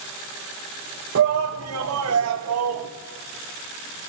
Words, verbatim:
Bro, you know my asshole.